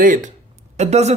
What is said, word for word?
It doesn't